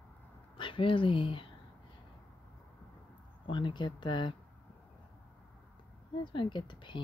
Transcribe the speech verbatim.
I really want to get the, I just want to get the paint.